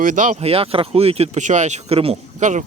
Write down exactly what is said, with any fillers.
Віддав, як рахують, відпочиваєш в Криму. Кажу,